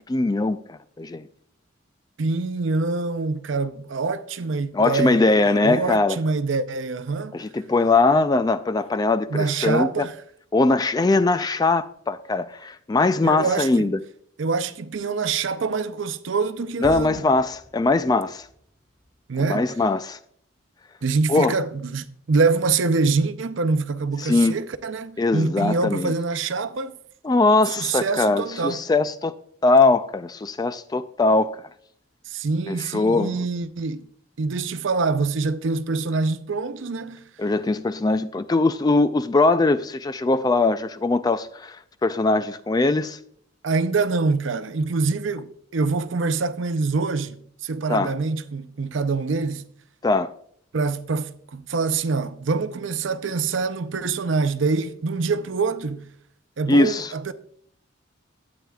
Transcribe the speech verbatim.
Pinhão, cara, pra gente. Pinhão, cara, ótima Ótima ideia. ideia, né, cara? Ótima ideia, aham. A gente põe lá na, na, na panela de Na pressão, chapa. cara, ou na, ch- é, na chapa, cara. Mais Eu, eu massa acho que ainda. eu acho que pinhão na chapa é mais gostoso do que Não, é na, mais massa, é mais massa, é né? mais massa. A gente Pô, fica, leva uma cervejinha para não ficar com a boca sim, seca, né? Um pinhão para fazer exatamente. na chapa, Nossa, sucesso cara, total. sucesso total, cara, sucesso total, cara. Sim, sim. Fechou. E, e deixa eu te falar, você já tem os personagens prontos, né? Eu já tenho os personagens. Então, os, o- os brothers, você já chegou a falar, já chegou a montar os, os personagens com eles? Ainda não, cara. Inclusive, eu vou conversar com eles hoje, Tá, separadamente, com, com cada um deles, tá. para falar assim, ó, vamos começar a pensar no personagem. Daí, de um dia para o outro, é bom Isso. a